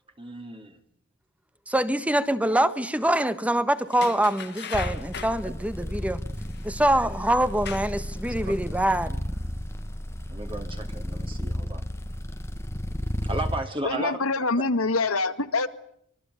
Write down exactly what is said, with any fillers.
Mm. So do you see nothing but love? You should go in it because I'm about to call um this guy and tell him to delete the video. It's so horrible, man. It's really, really bad. Let me go and check it. Let me see. Hold on. I love how I should. I love